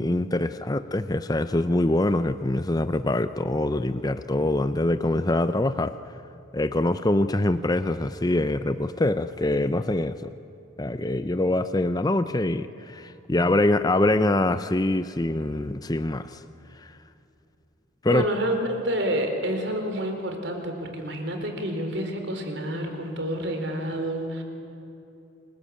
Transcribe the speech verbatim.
Interesante, o sea, eso es muy bueno que comiences a preparar todo, limpiar todo antes de comenzar a trabajar. Eh, conozco muchas empresas así, eh, reposteras, que no hacen eso. O sea, que ellos lo hacen en la noche y, y abren, abren así sin, sin más. Pero, Bueno, realmente es algo muy importante porque imagínate que yo empiece a cocinar con todo regado